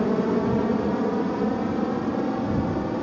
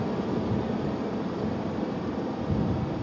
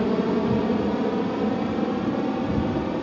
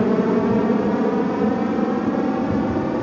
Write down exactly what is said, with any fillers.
(no speech)